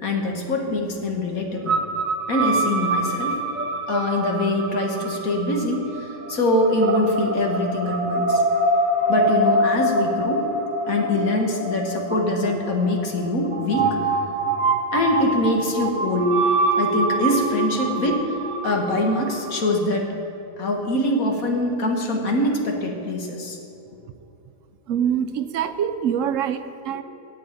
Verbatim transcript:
and that's what makes them relatable. And I see myself uh, in the way he tries to stay busy so he won't feel everything at once. But you know, as we grow and he learns that support doesn't uh, makes you weak and it makes you whole. I think his friendship with uh, Bimax shows that how healing often comes from unexpected places. Um, exactly, you are right. And